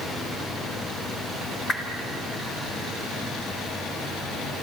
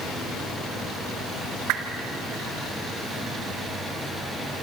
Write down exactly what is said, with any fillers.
(no speech)